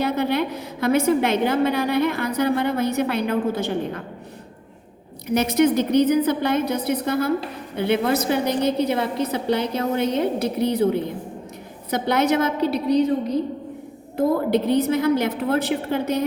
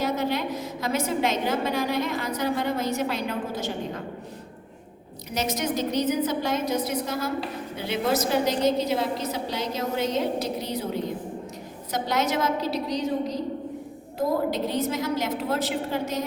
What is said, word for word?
क्या कर रहे हैं, हमें सिर्फ डायग्राम बनाना है, आंसर हमारा वहीं से फाइंड आउट होता चलेगा। Next is decrease in supply, just इसका हम रिवर्स कर देंगे कि जब आपकी सप्लाई क्या हो रही है, डिक्रीज हो रही है। सप्लाई जब आपकी डिक्रीज होगी तो डिक्रीज में हम लेफ्टवर्ड शिफ्ट करते हैं,